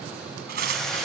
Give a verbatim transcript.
(no speech)